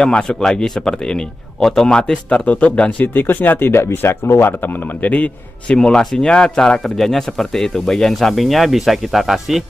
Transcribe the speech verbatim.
masuk lagi seperti ini, otomatis tertutup dan si tikusnya tidak bisa keluar teman-teman. Jadi simulasinya cara kerjanya seperti itu. Bagian sampingnya bisa kita kasih